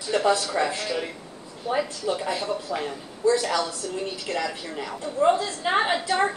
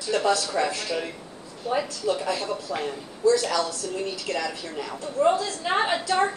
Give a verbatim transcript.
The bus crashed. Study. What? Look, I have a plan. Where's Allison? We need to get out of here now. The world is not a dark